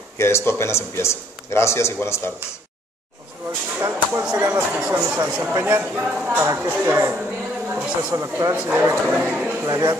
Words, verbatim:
que esto apenas empieza. Gracias y buenas tardes. ¿Cuáles serían las funciones a desempeñar para que este proceso electoral se lleve con claridad